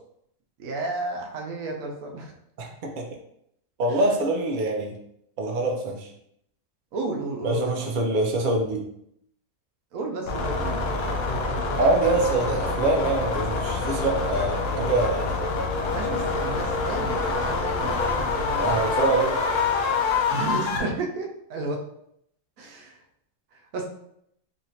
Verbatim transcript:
يا حبيبي يا كرسون. والله أصل دول يعني. الله خلاص ماشي. قول قول قول ماشي أخش في براحتك. السياسة والدين. قول بس براحتك. عادي بس أفلام يعني مش تسرق آه، حاجة. ماشي بس بس اهدى اهدى اهدى. آه، بتفرج عليه. حلوة. بس